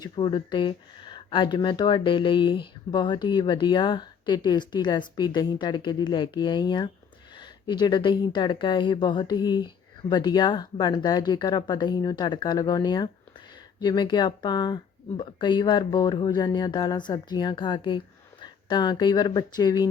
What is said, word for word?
Food ਉੱਤੇ ਅੱਜ ਮੈਂ ਤੁਹਾਡੇ ਲਈ ਬਹੁਤ ਹੀ ਵਧੀਆ ਤੇ ਟੇਸਟੀ ਰੈਸਪੀ ਦਹੀਂ ਤੜਕੇ ਦੀ ਲੈ ਕੇ ਆਈ ਹਾਂ। ਇਹ ਜਿਹੜਾ ਦਹੀਂ ਤੜਕਾ ਇਹ ਬਹੁਤ ਹੀ ਵਧੀਆ ਬਣਦਾ ਜੇਕਰ ਆਪਾਂ ਦਹੀਂ ਨੂੰ ਤੜਕਾ ਲਗਾਉਂਦੇ ਹਾਂ। ਜਿਵੇਂ ਕਿ ਆਪਾਂ ਕਈ ਵਾਰ ਬੋਰ ਹੋ ਜਾਂਦੇ ਹਾਂ ਦਾਲਾਂ ਸਬਜ਼ੀਆਂ ਖਾ ਕੇ, ਤਾਂ ਕਈ ਵਾਰ ਬੱਚੇ ਵੀ